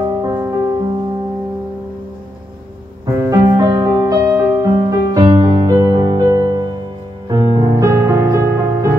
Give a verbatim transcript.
(no speech)